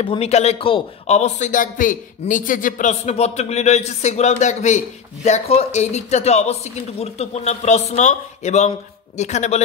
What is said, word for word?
ভূমিকা লেখো। অবশ্যই দেখবে নিচে যে প্রশ্নপত্রগুলি রয়েছে সেগুলোও দেখবে। দেখো এই দিকটাতে অবশ্যই কিন্তু গুরুত্বপূর্ণ প্রশ্ন, এবং এখানে বলে